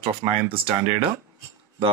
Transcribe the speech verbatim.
of ninth standard. The